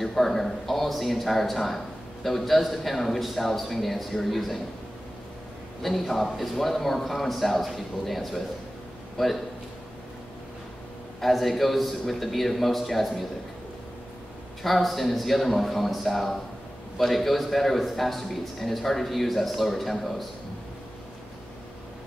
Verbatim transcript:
your partner almost the entire time, though it does depend on which style of swing dance you are using. Lindy hop is one of the more common styles people dance with, but as it goes with the beat of most jazz music. Charleston is the other more common style, but it goes better with faster beats and is harder to use at slower tempos.